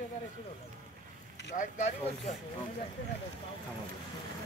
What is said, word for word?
गाड़ी